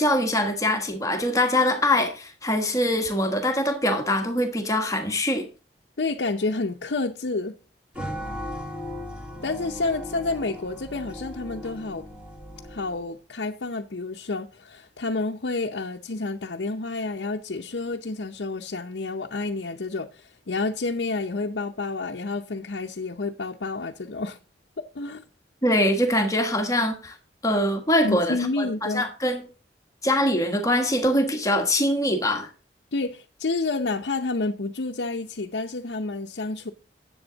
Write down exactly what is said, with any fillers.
教育下的家庭吧，就大家的爱还是什么的，大家的表达都会比较含蓄，对，感觉很克制。但是像像在美国这边，好像他们都好好开放啊，比如说他们会呃经常打电话呀，然后结束后经常说我想你啊，我爱你啊这种，然后见面啊也会抱抱啊，然后分开时也会抱抱啊这种。对，就感觉好像呃外很国的他们亲密，好对像跟家里人的关系都会比较亲密吧。对，就是说哪怕他们不住在一起，但是他们相处